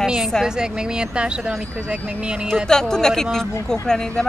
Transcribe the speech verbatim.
Milyen közeg, meg milyen társadalmi közeg, meg milyen életforma. Tudnak itt is bunkók lenni, de